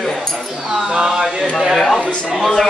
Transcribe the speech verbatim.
No, yeah, yeah, obviously.